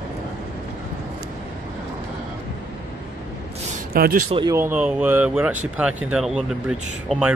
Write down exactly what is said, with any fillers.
Now, just to let you all know, uh, we're actually parking down at London Bridge on my